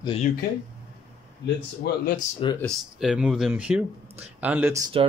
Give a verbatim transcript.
the U K. Let's well let's uh, uh, move them here, and let's start